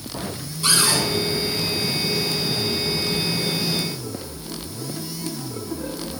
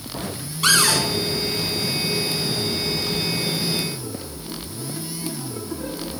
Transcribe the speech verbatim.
(no speech)